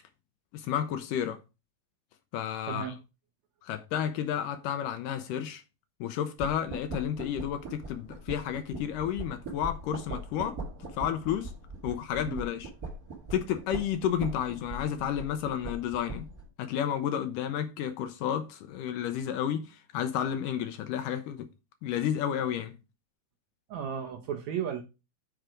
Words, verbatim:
اسمها كورسيرا. تمام. فخدتها كده، قعدت اعمل عنها سيرش وشفتها، لقيتها اللي انت ايه يا دوبك تكتب فيها حاجات كتير قوي مدفوعه، بكورس مدفوع تدفع له فلوس وحاجات ببلاش. تكتب اي توبك انت عايزه. انا عايز اتعلم مثلا ديزايننج، هتلاقيها موجوده قدامك، كورسات لذيذه قوي. عايز اتعلم انجليش، هتلاقي حاجات لذيذ قوي قوي يعني. اه فور فري ولا؟